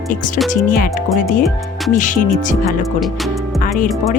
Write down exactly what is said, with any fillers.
Extra চিনি add করে দিয়ে মিশিয়ে নিচ্ছি ভালো করে। আর এরপরে